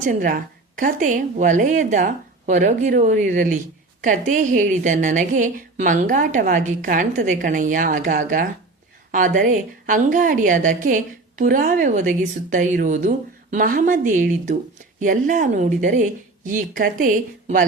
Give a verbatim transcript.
ಚಂದ್ರ, ಕತೆ ವಲಯದ ಹೊರಗಿರೋರಿರಲಿ, ಕತೆ ಹೇಳಿದ ನನಗೆ ಮಂಗಾಟವಾಗಿ ಕಾಣ್ತದೆ ಕಣಯ್ಯ ಆಗಾಗ. ಆದರೆ ಅಂಗಾಡಿ ಅದಕ್ಕೆ ಪುರಾವೆ ಒದಗಿಸುತ್ತಾ ಇರೋದು. ಮಹಮ್ಮದ್ ಹೇಳಿದ್ದು ಎಲ್ಲ ನೋಡಿದರೆ ಈ ಕತೆ ವಲ